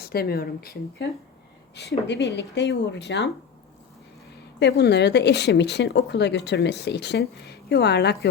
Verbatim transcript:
istemiyorum çünkü. Şimdi birlikte yoğuracağım. Ve bunları da eşim için okula götürmesi için yuvarlak